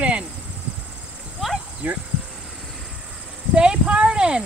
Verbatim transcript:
What? You're... Say pardon.